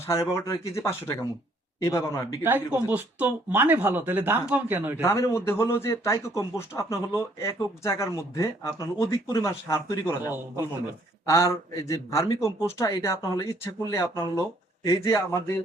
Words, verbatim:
সাড়ে বারো টাকা কেজি পাঁচশো টাকা মুখ এইভাবে আমরা টাইকো কম্পোস্ট তো মানে ভালো, তাহলে দাম কম কেন? এটা দামের মধ্যে হলো যে টাইকো কম্পোস্ট আপনার হলো একক জায়গার মধ্যে আপনার অধিক পরিমাণ সার তৈরি করা যায়। আর এই যে ভার্মি কম্পোস্টটা এটা আপনার হলো ইচ্ছা করলে আপনার হলো এই যে আমাদের